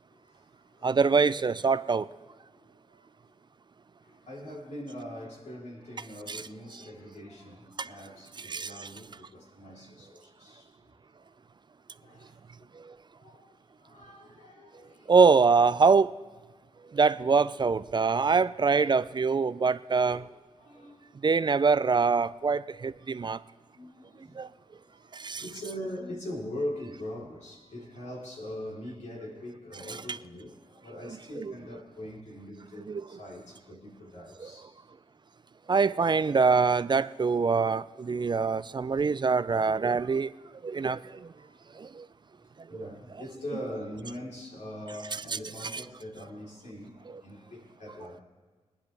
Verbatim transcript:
otherwise uh, sought out. I have been uh, experimenting uh, with news aggregation apps that allow you to customize your sources. Oh, uh, how that works out. Uh, I have tried a few, but uh, they never uh, quite hit the mark. It's a it's a work in progress. It helps uh, me get a quick uh, overview, but I still end up going to individual sites for deeper dives. I find uh, that too. Uh, the uh, summaries are uh, rarely enough. Yeah, it's the nuance uh, and the context that are missing in quick headline.